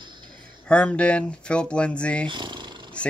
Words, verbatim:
Hermden, Philip Lindsay,